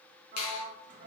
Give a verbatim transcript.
(no speech)